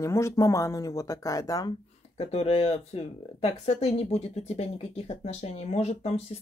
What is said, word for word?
Может, маман у него такая, да, которая так, с этой не будет у тебя никаких отношений. Может, там сестра.